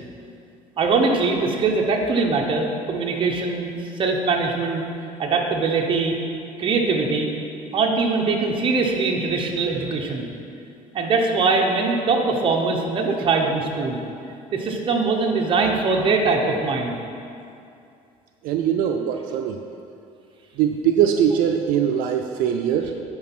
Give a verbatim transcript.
Ironically, the skills that actually matter, communication, self-management, adaptability, creativity, aren't even taken seriously in traditional education. And that's why many top performers never thrived in school. The system wasn't designed for their type of mind. And you know what funny? The biggest teacher in life failure